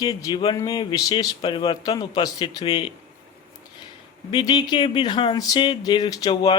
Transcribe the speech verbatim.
के जीवन में विशेष परिवर्तन उपस्थित हुए। विधि के विधान से दीर्घ चौवालीस